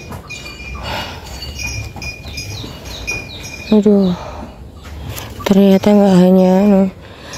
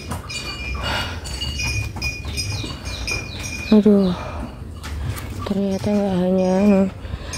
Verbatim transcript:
Aduh, ternyata nggak hanya